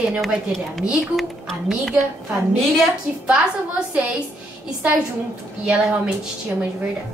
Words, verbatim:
Não vai ter amigo, amiga, família que faça vocês estar junto. E ela realmente te ama de verdade.